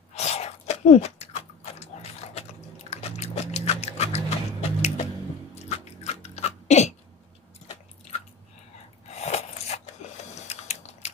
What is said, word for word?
음.